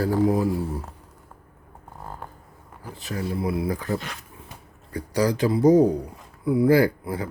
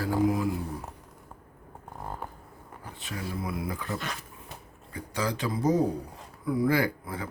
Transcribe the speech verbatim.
น้ำมนต์ใช้น้ำมนต์นะครับปิดตาจัมโบ้รุ่นแรกนะครับ